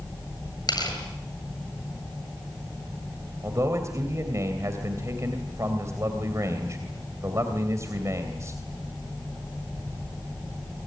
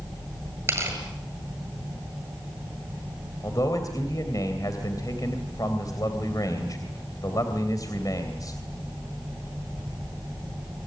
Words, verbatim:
Although its Indian name has been taken from this lovely range, the loveliness remains.